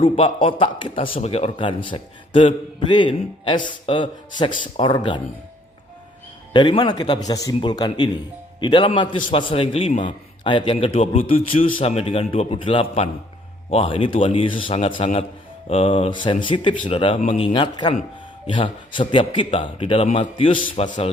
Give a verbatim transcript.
berupa otak kita sebagai organ seks. The brain as a sex organ. Dari mana kita bisa simpulkan ini? Di dalam Matius pasal yang kelima, ayat yang ke dua puluh tujuh sampai dengan dua puluh delapan. Wah, ini Tuhan Yesus sangat-sangat uh, sensitif, saudara, mengingatkan ya setiap kita di dalam Matius pasal